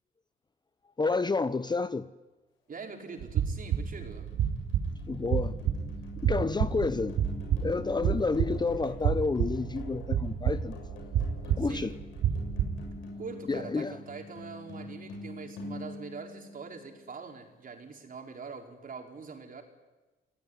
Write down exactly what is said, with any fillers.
Olá, João, tudo certo? E aí, meu querido, tudo sim contigo? Boa. Então, diz uma coisa. Eu tava vendo ali que o teu avatar é o Levi do Attack on Titan. Sim, Curte? curto, cara. Yeah, Attack on yeah. Titan é um anime que tem uma, uma das melhores histórias aí que falam, né? De anime, se não a melhor, algum, pra alguns é o melhor.